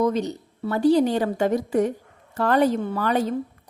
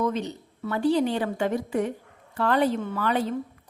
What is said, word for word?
கோவில் மதிய நேரம் தவிர்த்து காலையும் மாலையும்